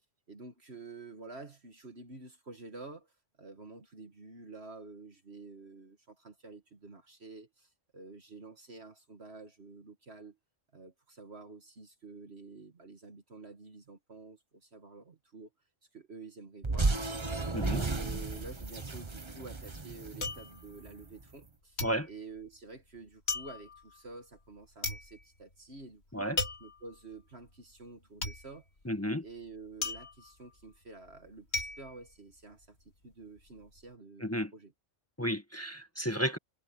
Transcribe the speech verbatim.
Et donc heu, voilà, je suis je suis au début de ce projet-là, heu, vraiment au tout début. Là, heu, je vais, heu, je suis en train de faire l'étude de marché. Heu, j'ai lancé un sondage, heu, local, heu, pour savoir aussi ce que les, bah, les habitants de la ville, ils en pensent, pour aussi avoir leur retour, ce qu'eux, ils aimeraient voir. Heu, là, je vais bientôt du coup attaquer, heu, l'étape de la levée de fonds Ouais, et heu, c'est vrai que du coup, avec tout ça, ça commence à avancer petit à petit et du coup, ouais. je me pose, heu, plein de questions autour de ça Mmh mh. et heu, la question qui me fait la le plus peur, ouais, c'est c'est l'incertitude, heu, financière de Mmh de ce mh. projet. Oui, c'est vrai que